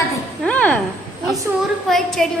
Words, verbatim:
ஊருக்கு போய் செடி